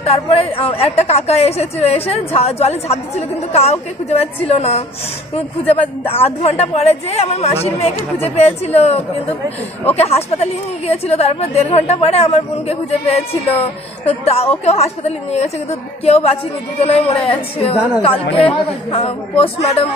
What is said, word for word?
তারপরে একটা কাকা এসেছিল, এসে জলে ঝাঁপ দিচ্ছিল কিন্তু কাউকে খুঁজে পাচ্ছিল না। খুঁজে আধ ঘন্টা পরে যে আমার মাসির মেয়েকে খুঁজে পেয়েছিল, কিন্তু ওকে হাসপাতালে নিয়ে গিয়েছিল। তারপর দেড় ঘন্টা পরে আমার বোনকে খুঁজে পেয়েছিল, ওকেও হাসপাতালে নিয়ে গেছে কিন্তু কেউ বাঁচিনি, দুজনেই মরে গেছে। কালকে পোস্টমর্টম